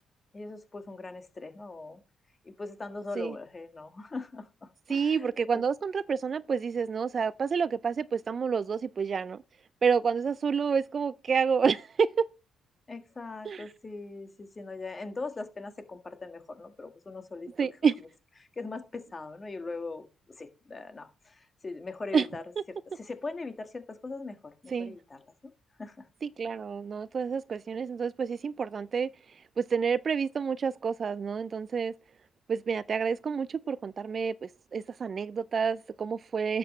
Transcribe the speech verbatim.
Y eso es, pues, un gran estrés, ¿no? Y, pues, estando solo, Sí. eh, no. Sí, porque cuando vas con otra persona, pues dices, ¿no? O sea, pase lo que pase, pues estamos los dos y pues ya, ¿no? Pero cuando estás solo es como, ¿qué hago? Exacto, sí, sí, sí, no, ya en todas las penas se comparten mejor, ¿no? Pero, pues, uno solito Sí. como es que es más pesado, ¿no? Y luego, sí, eh, no, sí, mejor evitar ciertas si se pueden evitar ciertas cosas, mejor, mejor Sí. evitarlas, ¿no? Sí, claro, ¿no? Todas esas cuestiones. Entonces, pues sí es importante, pues tener previsto muchas cosas, ¿no? Entonces, pues mira, te agradezco mucho por contarme, pues, estas anécdotas, cómo fue